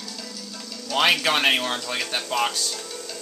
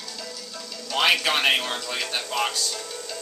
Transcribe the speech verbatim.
Well, I ain't going anywhere until I get that box.